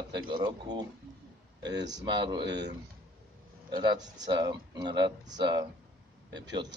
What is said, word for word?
tego roku zmarł radca, radca Piotr